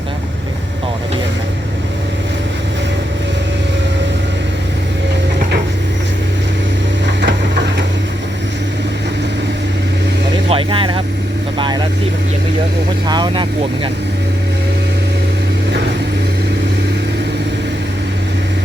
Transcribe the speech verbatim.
นะต่อทะเบียนนะตอนนี้ถอยง่ายนะครับสบายแล้วที่มันเอียงไม่เยอะโอ้เมื่อเช้าน่ากลัวเหมือนกัน